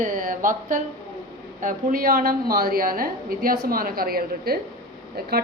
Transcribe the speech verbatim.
வத்தல், புளியானம் மாதிரியான வித்தியாசமான கறிகள் இருக்குது.